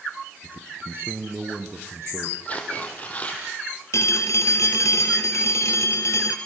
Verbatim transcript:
If it can turn low under control.